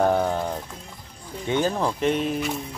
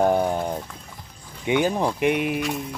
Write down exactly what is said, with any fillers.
Uh, kay ano, kay